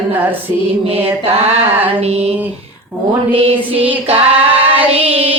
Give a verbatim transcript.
નરસિંહ મહેતાની ઊંડી સ્વીકારી